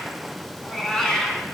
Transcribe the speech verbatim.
(no speech)